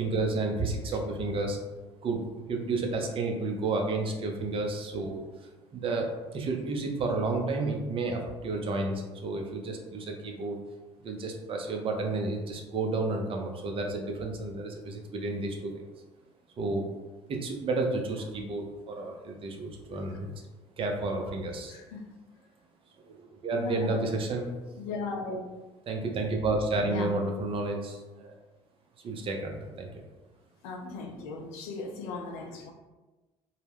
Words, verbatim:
fingers and physics of the fingers. Good. If you use a touch screen, it will go against your fingers. So the if you use it for a long time, it may affect your joints. So if you just use a keyboard, you'll just press your button and it just go down and come up. So that's a difference, and there is a physics between these two things. So it's better to choose keyboard for uh, health issues to and care for our fingers. So we are at the end of the session. Yeah. Thank you, thank you for sharing your Yeah. wonderful knowledge. Uh, We'll stay connected. Thank you. Um, thank you. See you, see you on the next one.